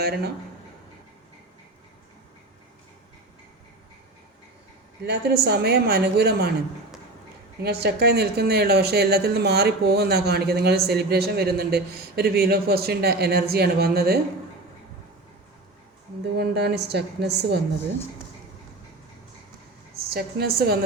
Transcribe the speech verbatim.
കാരണം എല്ലാത്തിനും സമയം അനുകൂലമാണ്. നിങ്ങൾ സ്റ്റക്കായി നിൽക്കുന്നേയുള്ളൂ, പക്ഷേ എല്ലാത്തിൽ നിന്ന് മാറിപ്പോകുമെന്നാണ് കാണിക്കുക. നിങ്ങൾ സെലിബ്രേഷൻ വരുന്നുണ്ട്. ഒരു വീൽ ഓഫ് ഫോർച്യൂണിൻ്റെ എനർജിയാണ് വന്നത്. എന്തുകൊണ്ടാണ് സ്റ്റക്നെസ് വന്നത്? സ്റ്റക്നെസ് വന്നത്